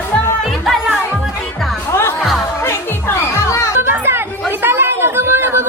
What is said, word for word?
Tita lang, mga tita. Hey, tita. Tubasan! Tita lang, huwag mo na